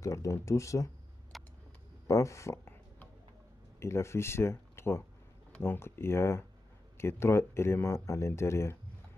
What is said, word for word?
Gardons tous. Paf. Il affiche trois. Donc, il y a que trois éléments à l'intérieur.